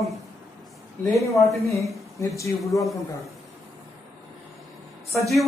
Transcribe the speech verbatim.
లేని వాటిని నిర్జీవులు అనుకుంటారు. సజీవ